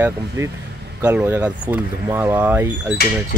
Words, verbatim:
Complete, कल हो जाएगा फुल धुआं भाई अल्टीमेट।